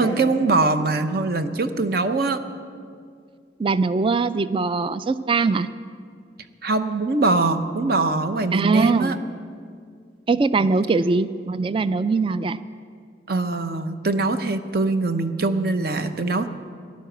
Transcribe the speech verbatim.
cái bún bò mà hồi lần trước tôi nấu á. Bà nấu uh, gì bò sốt vang à? Không, bún bò, bún bò ở ngoài miền Nam á. À, ê thế bà nấu kiểu gì? Món đấy bà nấu như nào vậy? Ờ, tôi nấu theo tôi người miền Trung nên là tôi nấu